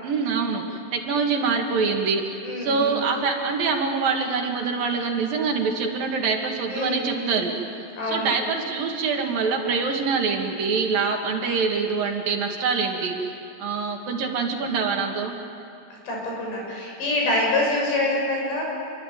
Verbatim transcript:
హ్మ్. అవును. టెక్నాలజీ మారిపోయింది. సో, హ్మ్. ఆ ఫ్యా అంటే అమ్మమ్మ వాళ్ళు గాని, మదర్ వాళ్ళు గాని నిజంగానే మీరు చెప్పినట్టు డైపర్స్ ఒద్దు అనే హ్మ్. చెప్తారు. సో, అవును. డైపర్స్ యూజ్ చేయడం వల్ల ప్రయోజనాలేంటి? లాభ్ అంటే లేదు అంటే నష్టాలేంటి? ఆహ్, కొంచెం పంచుకుంటావా నాతో? తప్పకుండా. ఈ డైపర్స్ యూజ్ చేయడం వల్ల